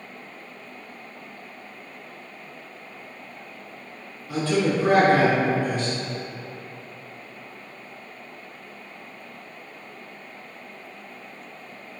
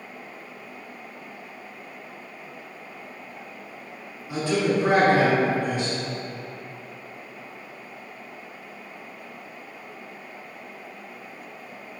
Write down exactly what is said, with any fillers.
I took a crack at it, guys.